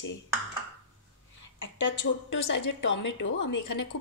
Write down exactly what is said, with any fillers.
একটা ছোট্ট সাইজের টমেটো আমি এখানে খুব